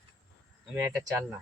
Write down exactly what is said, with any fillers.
আমি এটা চাল না।